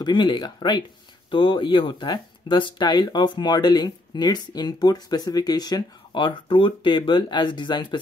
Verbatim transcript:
तो भी मिलेगा, राइट। तो ये होता है the style of modelling needs input specification और ट्रूथ टेबल एज डिजाइन